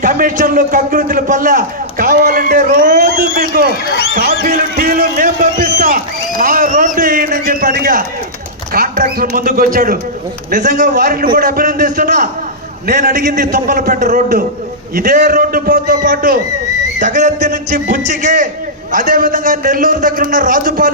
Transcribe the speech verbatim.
కమిషన్లు కకృతుల పల్ల కావాలంటే రోజు మీకు కాఫీలు టీలు నేను పంపిస్తా మా రోడ్డు వేయని చెప్పి అడిగా. కాంట్రాక్టర్ ముందుకు వచ్చాడు. నిజంగా వారిని కూడా అభినందిస్తున్నా. నేను అడిగింది తుమ్మలపేట రోడ్డు. ఇదే రోడ్డు పోతో పాటు తగదత్తి నుంచి బుచ్చికి, అదేవిధంగా నెల్లూరు దగ్గర ఉన్న రాజుపాలెం